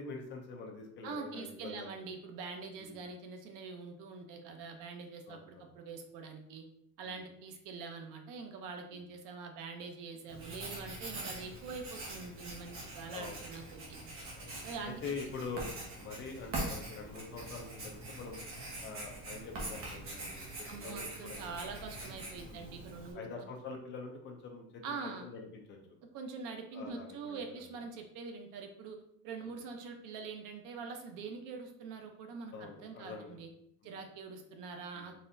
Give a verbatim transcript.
Medicines ఏమన్నా ఆ! తీసుకెళ్లారా ఏమైనా ఇబ్బందుంటే? తీసుకెళ్ళామండి. ఇప్పుడు బ్యాండేజెస్ గాని చిన్న చిన్నవి ఉంటూ ఉంటాయి కదా! బ్యాండేజెస్ అవునవును. అప్పటికప్పుడు వేసుకోవడానికి. అలాంటివి తీసుకెళ్ళామనమాట. ఇంక వాళ్ళకేం చేసాము, ఆ బ్యాండేజ్ ఏసాము. లేదు అంటే ఇంక అది ఎక్కువైపోతూ ఉంటుంది మనకి అవును. వేలాడుతున్న కొద్దీ. ఆహ్, అయితే అందుకే ఇప్పుడు మరి అంటే మనకి రెండు, మూడు సంవత్సరాల కిందటైతే మనం ఆహ్, ఐన్‌లెప్పిగానివ్వండి, అమ్మో! చేతులతో అసలు నొక్కిపెట్టడం చాలా కష్టమైపోయిద్దండి. ఇక రెండు, మూడు ఐదు, ఆరు సంవత్సరాల సంవత్సరాలు పిల్లలుంటే కొంచెం ఆ! చేతులు పట్టుకొని నడిపించొచ్చు. కొంచెం ఆహ్, నడిపించొచ్చు. ఇప్పుడు అట్‌లీస్ట్ మనం చెప్పేది వింటారు. ఇప్పుడు రెండు, మూడు సంవత్సరాల పిల్లలేంటంటే వాళ్ళసలు దేనికి ఏడుస్తున్నారో కూడా అవును. మనకర్థం అర్థం కాదు. కాదండి. చిరాకుకి ఏడుస్తున్నారా?